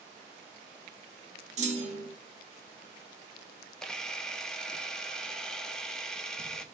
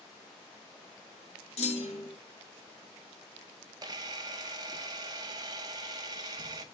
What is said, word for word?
(no speech)